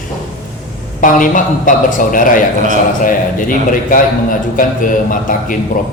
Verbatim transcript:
Panglima empat bersaudara ya, kalau uh, salah saya. Jadi uh, mereka mengajukan ke Matakin Prop